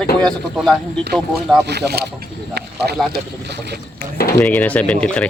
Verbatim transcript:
Kuya, sa totoo lang, hindi to buhin na abot yung mga pangpili na. Para lang dyan, pinagin na pagkas. Binigyan na seventy-three.